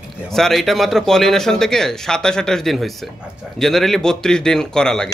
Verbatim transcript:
Sir এটা মাত্র pollination থেকে সাতাশ আঠাশ দিন হয়েছে। জেনারেলি বত্রিশ দিন করা লাগে।